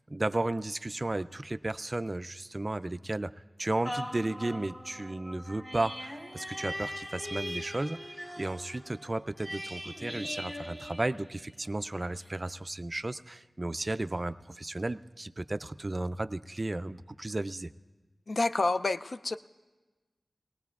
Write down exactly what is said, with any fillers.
D'avoir une discussion avec toutes les personnes, justement, avec lesquelles tu as envie de déléguer, mais tu ne veux pas parce que tu as peur qu'ils fassent mal les choses et ensuite, toi, peut-être de ton côté, réussir à faire un travail. Donc effectivement, sur la respiration, c'est une chose, mais aussi aller voir un professionnel qui peut-être te donnera des clés, heu, beaucoup plus avisées. D'accord, bah, écoute